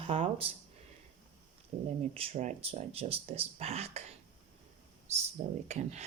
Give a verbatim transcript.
out. Let me try to adjust this back so that we can